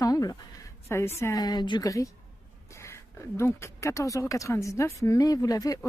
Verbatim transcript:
rectangle, c'est du gris. Donc quatorze euros quatre-vingt-dix-neuf, mais vous l'avez